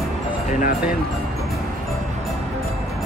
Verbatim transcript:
Try natin.